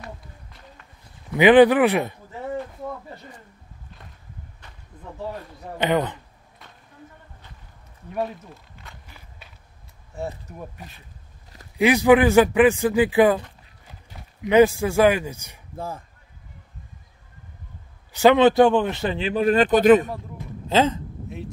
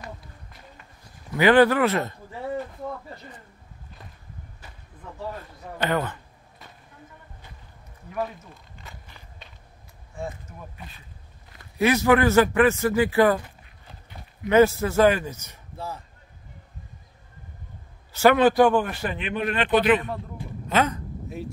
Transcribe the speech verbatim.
Mile druže. Evo. Ima li tu? E, tu piše. Izbori za predsjednika mesne zajednice. Da. Samo je to obaveštenje, ima li neko drugo? Nema drugo. A?